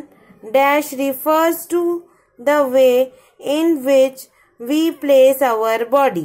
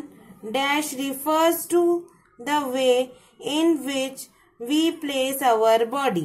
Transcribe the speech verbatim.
dash refers to the way in which we place our body.